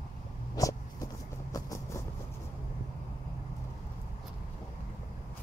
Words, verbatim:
(no speech)